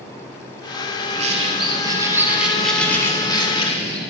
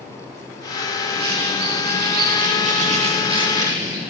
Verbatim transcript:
(no speech)